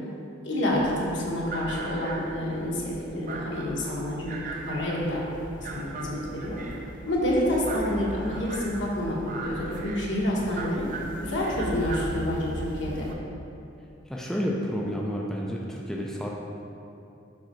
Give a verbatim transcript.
İllaki tabii sana karşı olan, eee, inisiyatifleri de hani insanlar çünkü parayla da sana hizmet veriyor. Ama devlet hastanelerine hepsine bakmamak gerekiyor. Özellikle büyük şehir hastaneleri güzel çözümler sunuyor bence Türkiye'de. Ya şöyle bir problem var bence Türkiye'deki sağlık